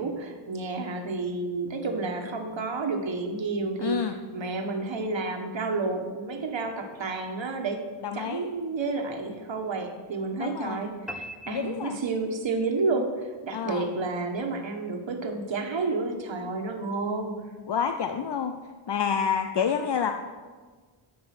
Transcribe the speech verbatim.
Nhà thì nói chung là không có điều kiện nhiều thì Ừm. mẹ mình hay làm rau luộc, mấy cái rau tập tàn á để Đồng ý. chấm với lại kho quẹt thì mình thấy, Đúng trời rồi. ơi, ăn Chính nó xác. siêu siêu dính luôn. Đặc Ờ. biệt là nếu mà ăn được với cơm cháy nữa, trời ơi, nó ngon. Quá chuẩn luôn. Mà, kiểu, giống như là